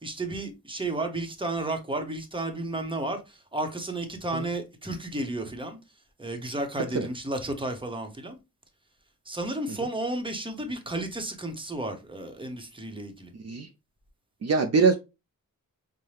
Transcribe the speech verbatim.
İşte bir şey var, bir iki tane rock var, bir iki tane bilmem ne var. Arkasına iki tane türkü geliyor filan. Ee, güzel kaydedilmiş, La Çotay falan filan. Sanırım son on on beş yılda bir kalite sıkıntısı var e, endüstriyle ilgili. Ya biraz